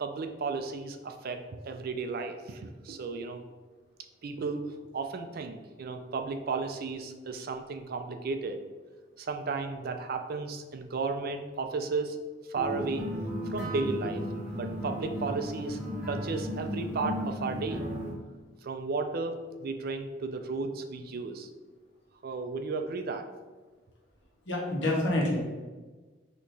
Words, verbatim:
public policies affect everyday life. So, you know, people often think, you know, public policies is something complicated. Sometimes that happens in government offices far away from daily life. But public policies touches every part of our day, from water we drink to the roads we use. Uh, would you agree that? Yeah, definitely.